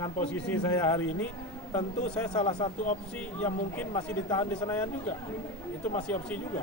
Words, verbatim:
Dengan posisi saya hari ini, tentu saya salah satu opsi yang mungkin masih ditahan di Senayan juga. Itu masih opsi juga.